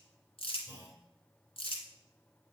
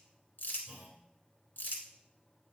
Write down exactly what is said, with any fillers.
(no speech)